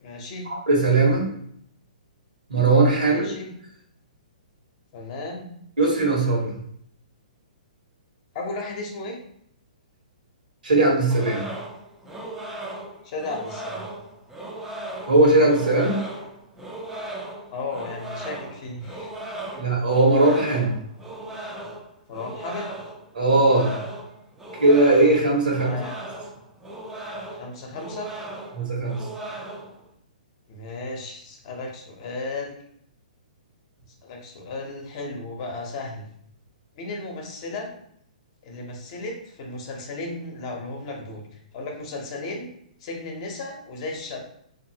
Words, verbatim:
عمرو سلامة، مروان حامد، ماشي. يسري نصر الله، اول واحد اسمه ايه؟ شادي عبد السلام. شادي عبد السلام. هو شادي عبد السلام؟ اه يعني شاكك فيه. لا هو مروان حامد. مروان حامد. اه كده ايه، خمسة خمسة. تمام. خمسة خمسة. خمسة خمسة. ماشي، اسألك سؤال. اسألك سؤال حلو بقى سهل. مين الممثلة اللي مثلت في المسلسلين اللي هقولهم لك دول؟ هقول لك مسلسلين: سجن النساء وزي الشاب.